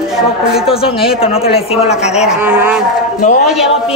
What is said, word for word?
Los culitos son estos, nosotros le decimos la cadera. Ajá. No, llevo